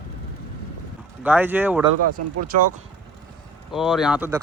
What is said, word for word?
guys ये hotel का हसनपुर चौक और यहाँ तो